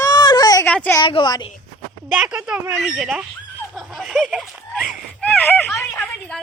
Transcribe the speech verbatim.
হয়ে গেছে একবারে, দেখো তোমরা নিজেরা।